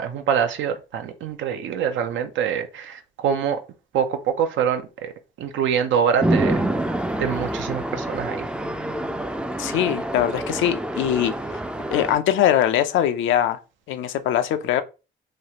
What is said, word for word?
Es un palacio tan increíble realmente como poco a poco fueron eh, incluyendo obras de, de muchísimas personas ahí. Sí, la verdad es que sí. Y eh, antes la realeza vivía en ese palacio, creo.